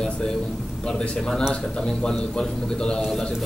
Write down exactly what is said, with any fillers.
Hace un par de semanas, que también cuál, cuál es un poquito la, la situación.